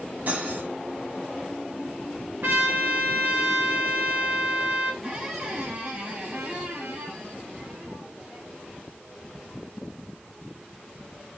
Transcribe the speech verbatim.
(no speech)